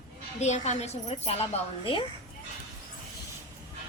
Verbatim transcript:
దీని కాంబినేషన్ కూడా చాలా బాగుంది.